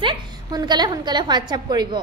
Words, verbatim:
সোনকালে সোনকালে হোৱাটছআপ কৰিব